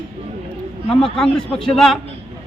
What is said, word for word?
ನಮ್ಮ ಕಾಂಗ್ರೆಸ್ ಪಕ್ಷದ